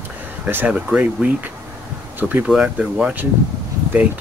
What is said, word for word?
Let's have a great week. So people out there watching, thank you.